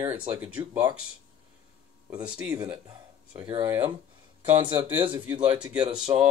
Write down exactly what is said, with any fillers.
Here it's like a jukebox with a Steve in it. So here I am. Concept is, if you'd like to get a song